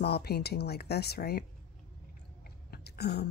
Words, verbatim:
small painting like this, right? Um,